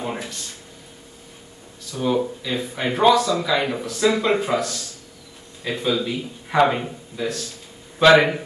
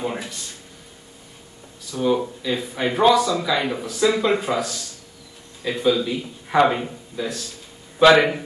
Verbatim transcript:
components. So if I draw some kind of a simple truss, it will be having this wherein